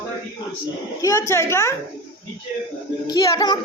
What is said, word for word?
কি হচ্ছে এগুলা? কি আটা